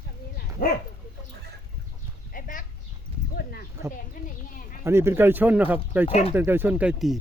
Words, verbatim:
ไอ้บักพูดนะแดงขึ้นในแง่อันนี้เป็นไก่ชนนะครับไก่ชนเป็นไก่ชนไก่ตี